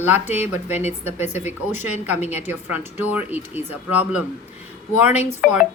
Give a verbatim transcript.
latte, but when it's the Pacific Ocean coming at your front door, it is a problem. Warnings for